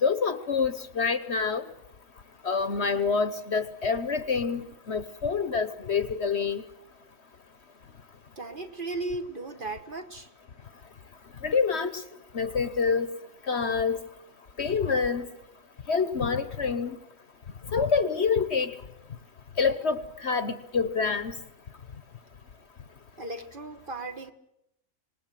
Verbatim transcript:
Those are foods right now. Uh, my watch does everything. My phone does basically. Can it really do that much? Pretty much messages, calls, payments, health monitoring. Some can even take electrocardiograms. Electrocardiogram?